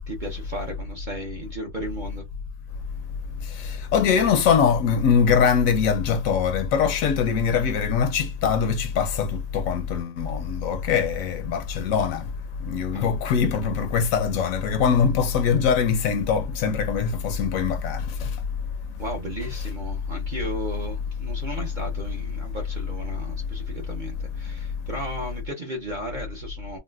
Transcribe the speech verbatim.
ti piace fare quando sei in giro per il mondo? Oddio, io non sono un grande viaggiatore, però ho scelto di venire a vivere in una città dove ci passa tutto quanto il mondo, che è Barcellona. Io Ah, vivo qui proprio per questa ragione, perché quando non posso viaggiare mi sento sempre come se fossi un po' in vacanza. wow, bellissimo. Anch'io non sono mai stato in- a Barcellona specificatamente, però mi piace viaggiare. Adesso sono